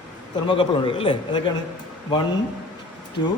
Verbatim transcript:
തെർമോകപ്പിളുണ്ട് അല്ലേ? ഏതൊക്കെയാണ്? One two